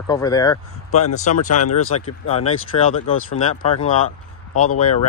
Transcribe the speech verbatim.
over there. But in the summertime, there is like a, a nice trail that goes from that parking lot all the way around.